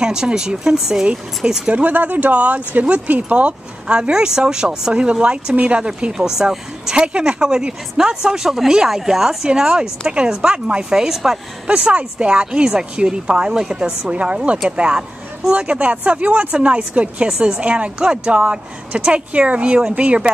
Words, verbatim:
attention, as you can see. He's good with other dogs, good with people, uh, very social, so he would like to meet other people. So take him out with you. Not social to me, I guess, you know, he's sticking his butt in my face, but besides that, he's a cutie pie. Look at this, sweetheart. Look at that. Look at that. So if you want some nice, good kisses and a good dog to take care of you and be your best